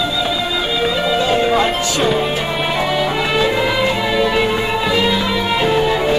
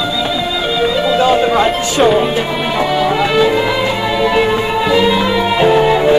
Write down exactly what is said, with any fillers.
We'll go on the ride to show them.